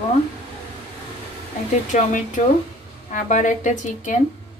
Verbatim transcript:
একটা টমেটো, আবার একটা চিকেন,